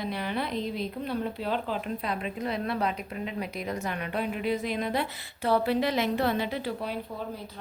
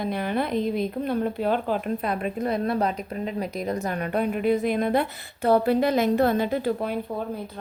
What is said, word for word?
തന്നെയാണ് ഈ വീക്കും നമ്മൾ പ്യുവർ കോട്ടൺ ഫാബ്രിക്കിൽ വരുന്ന ബാട്ടിക് പ്രിൻറ്റഡ് മെറ്റീരിയൽസ് ആണ് കേട്ടോ ഇൻട്രൊഡ്യൂസ് ചെയ്യുന്നത്. ടോപ്പിൻ്റെ ലെങ്ത് വന്നിട്ട് ടു പോയിൻറ്റ് ഫോർ മീറ്റർ